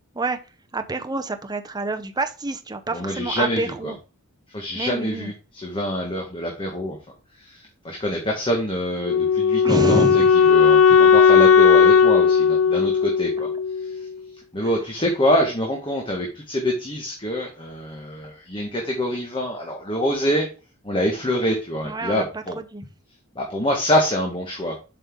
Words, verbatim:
Ouais, apéro, ça pourrait être à l'heure du pastis, tu vois, pas Bon, moi, j'ai forcément jamais vu, apéro. quoi. Enfin, j'ai Mais jamais oui. vu ce vin à l'heure de l'apéro. Enfin, enfin, je connais personne euh, de plus de quatre-vingts ans, tu sais, qui veut, qui veut encore faire l'apéro avec moi aussi, d'un d'un autre côté, quoi. Mais bon, tu sais quoi, je me rends compte avec toutes ces bêtises que euh, il y a une catégorie vin. Alors, le rosé, on l'a effleuré, tu vois. Et Ouais, puis on l'a là, pas trop bon, dit. bah pour moi, ça, c'est un bon choix.